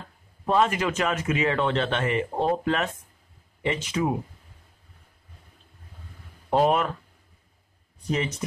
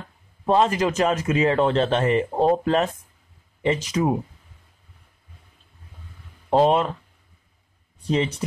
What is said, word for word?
positive charge create हो जाता है, O प्लस एच टू और सी एच थ्री